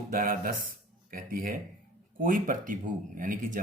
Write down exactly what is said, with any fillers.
धारा दस कहती है कोई प्रतिभू यानी कि